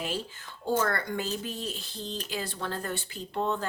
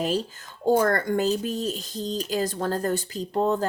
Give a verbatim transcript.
Or maybe he is one of those people